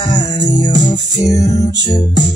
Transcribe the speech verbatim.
your future.